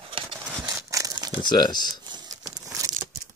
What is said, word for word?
What's this?